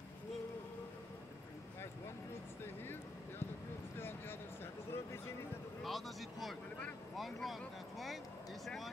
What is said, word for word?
Guys, one group stay here, the other group stay on the other side. How does it work? One run that way, this one.